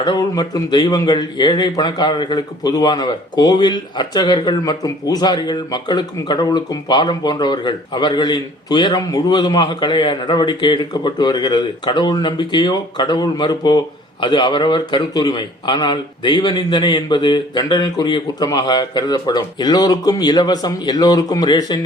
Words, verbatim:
கடவுள் மற்றும் தெய்வங்கள் ஏழை பணக்காரர்களுக்கு பொதுவானவர். கோவில் அர்ச்சகர்கள் மற்றும் பூசாரிகள் மக்களுக்கும் கடவுளுக்கும் பாலம் போன்றவர்கள். அவர்களின் துயரம் முழுவதுமாக களைய நடவடிக்கை எடுக்கப்பட்டு வருகிறது. கடவுள் நம்பிக்கையோ கடவுள் மறுப்போ அது அவரவர் கருத்துரிமை. ஆனால் தெய்வ நிந்தனை என்பது தண்டனைக்குரிய குற்றமாக கருதப்படும். எல்லோருக்கும் இலவசம், எல்லோருக்கும் ரேஷன்